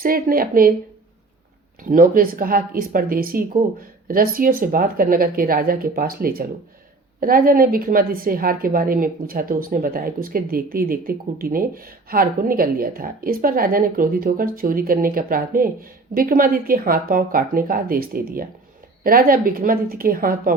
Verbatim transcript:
सेठ ने अपने नौकरे से कहा कि इस परदेसी को रस्सियों से बांध कर नगर के राजा के पास ले चलो। राजा ने विक्रमादित्य से हार के बारे में पूछा तो उसने बताया कि उसके देखते ही देखते खूंटी ने हार को निगल लिया था। इस पर राजा ने क्रोधित होकर चोरी करने के अपराध में विक्रमादित्य के हाथ पांव काटने का आदेश दे दिया। राजा विक्रमादित्य के हाथ पांव